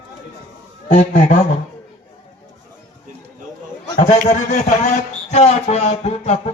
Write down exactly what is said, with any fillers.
एक memang. Apa dari ini sama aja buat